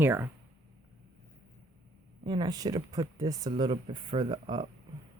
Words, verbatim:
here. And I should have put this a little bit further up.